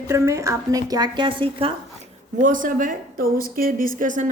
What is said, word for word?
में आपने क्या क्या सीखा वो सब है, तो उसके डिस्कशन